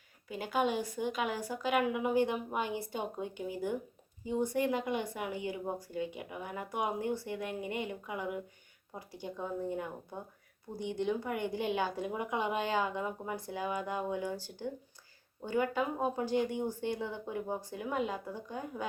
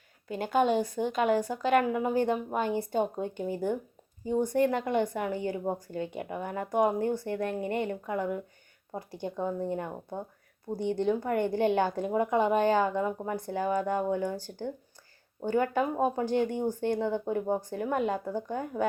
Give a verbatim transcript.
പിന്നെ കളേഴ്സ് കളേഴ്സൊക്കെ രണ്ടെണ്ണം വീതം വാങ്ങി സ്റ്റോക്ക് വയ്ക്കും. ഇത് യൂസ് ചെയ്യുന്ന കളേഴ്സാണ് ഈ ഒരു ബോക്സിൽ വെക്കുക കേട്ടോ. കാരണം തുറന്ന് യൂസ് ചെയ്താൽ എങ്ങനെയായാലും കളറ് പുറത്തേക്കൊക്കെ വന്ന് ഇങ്ങനെ ആവും. അപ്പോൾ പുതിയതിലും പഴയതിലും എല്ലാത്തിലും കൂടെ കളറായ ആകെ നമുക്ക് മനസ്സിലാവാതെ ആവുമല്ലോ എന്ന് വെച്ചിട്ട് ഒരു വട്ടം ഓപ്പൺ ചെയ്ത് യൂസ് ചെയ്യുന്നതൊക്കെ ഒരു ബോക്സിലും അല്ലാത്തതൊക്കെ